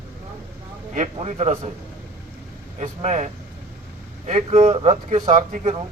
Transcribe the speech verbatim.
ये पूरी तरह से इसमें एक रथ के सारथी के रूप